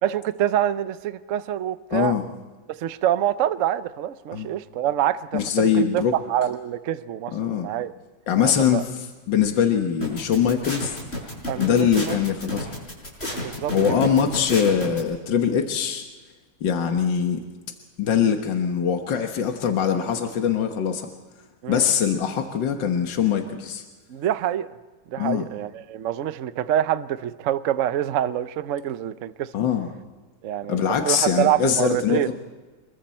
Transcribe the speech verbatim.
ماشي، ممكن تزعل ان الستيك اتكسر وبتاع، اه بس مش هتبقى معترض، عادي خلاص ماشي قشطه يعني. بالعكس انت مش زي ممكن تفرح بروك. على اللي كسبه مثلا اه عادي. يعني مثلا هتبقى بالنسبه لي شون مايكلز ده اللي كان unbelievable. يخلص. هو بالظبط اه كده. ماتش آه، تريبل اتش يعني ده اللي كان واقعي فيه اكتر بعد اللي حصل فيه ده ان هو يخلصها، مم. بس الاحق بيها كان شون مايكلز. دي حقيقة، دي اه حقيقة يعني. ما اظنش ان كان في اي حد في الكوكب هيزعل لو شون مايكلز اللي كان كسب اه يعني. المفروض بالعكس حتى يعني لعب جه زرت نقطه. مرتين.